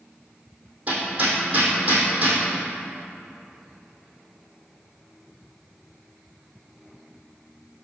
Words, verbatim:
(no speech)